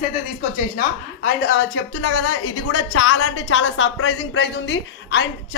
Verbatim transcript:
అయితే తీసుకొచ్చేసిన అండ్ చెప్తున్నా కదా ఇది కూడా చాలా అంటే చాలా సర్ప్రైజింగ్ ప్రైజ్ ఉంది అండ్